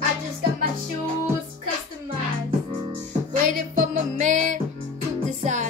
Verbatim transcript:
I just got my shoes customized, waiting for my man to decide.